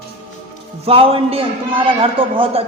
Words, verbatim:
wow Indian, तुम्हारा घर तो बहुत